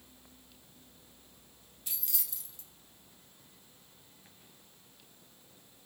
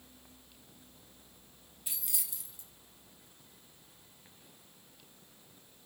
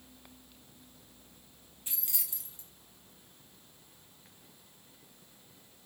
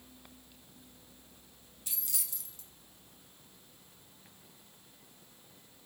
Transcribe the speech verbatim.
(no speech)